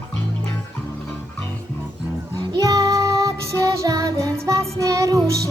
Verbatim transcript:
Jak się żaden z was nie ruszy.